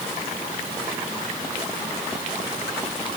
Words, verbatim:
(no speech)